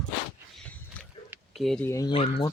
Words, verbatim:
કેરી અહીંયા મોટી